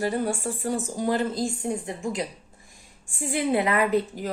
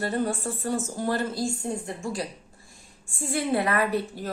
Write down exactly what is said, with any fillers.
Nasılsınız? Umarım iyisinizdir bugün. Sizi neler bekliyor?